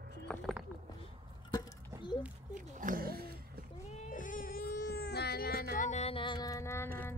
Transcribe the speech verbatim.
Na na na na na na na na.